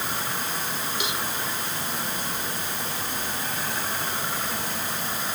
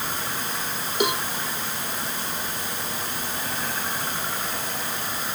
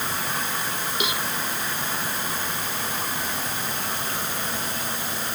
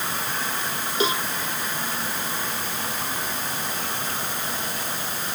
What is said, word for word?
(no speech)